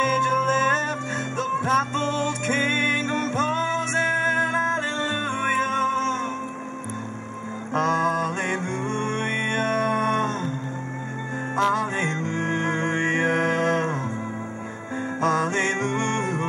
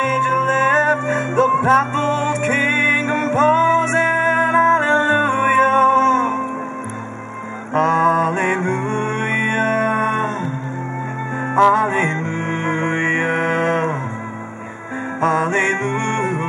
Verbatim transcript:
The baffled king composing hallelujah, hallelujah, hallelujah, hallelujah.